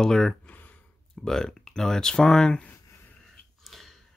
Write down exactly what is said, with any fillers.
color, but no, it's fine.